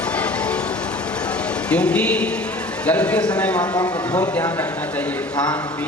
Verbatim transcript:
क्योंकि गर्भ के समय माताओं को बहुत ध्यान रखना चाहिए, खान पीन